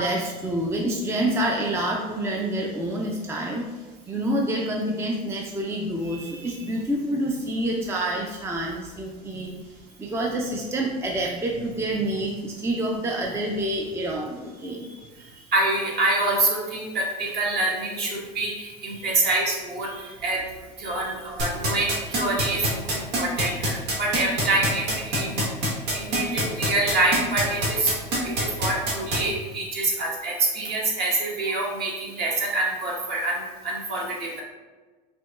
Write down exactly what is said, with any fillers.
That's true. When students are allowed to learn their own style, you know their confidence naturally grows. It's beautiful to see a child shine simply because the system adapted to their needs instead of the other way around. Okay. I, I also think practical learning should be emphasized more as theor- uh, knowing theory is important, but applying it in, in, in real life, but it is, it is what truly teaches us. Experience has a way of making lesson unfor- un- unforgettable.